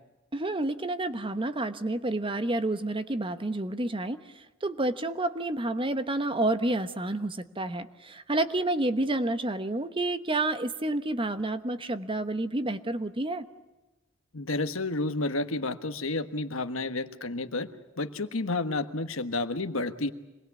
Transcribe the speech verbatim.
हम्म, लेकिन अगर भावना कार्ड्स में परिवार या रोजमर्रा की बातें जोड़ दी जाएं तो बच्चों को अपनी भावनाएं बताना और भी आसान हो सकता है। हालांकि मैं ये भी जानना चाह रही हूँ कि क्या इससे उनकी भावनात्मक शब्दावली भी बेहतर होती है। दरअसल रोजमर्रा की बातों से अपनी भावनाएं व्यक्त करने पर बच्चों की भावनात्मक शब्दावली बढ़ती है।